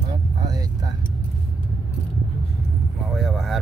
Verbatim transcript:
Oh, ahí está. Me voy a bajar.